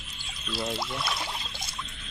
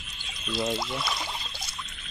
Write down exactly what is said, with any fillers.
Güzel güzel.